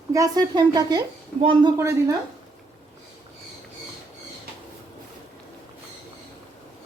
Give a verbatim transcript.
গ্যাসের ফ্লেমটাকে বন্ধ করে দিলাম।